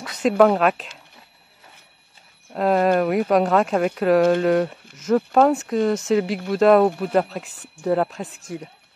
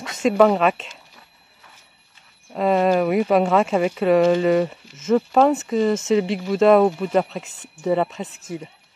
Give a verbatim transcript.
pousser Bangrac. Euh, oui, Bangrac avec le, le... Je pense que c'est le Big Buddha au bout de la, de la presqu'île.